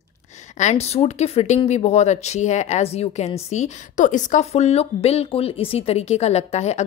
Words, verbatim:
And suit की fitting भी बहुत अच्छी है एज यू कैन सी। तो इसका फुल लुक बिल्कुल इसी तरीके का लगता है।